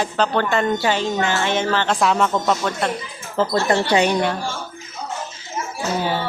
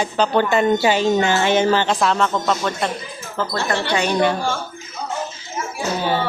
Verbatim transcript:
At papuntang China. Ayan, mga kasama ko papuntang papuntang China. Ayan.